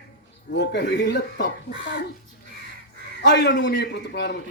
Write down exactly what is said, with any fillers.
ఒకవేళ తప్పు ఆయనను నీ ప్రతి ప్రాణం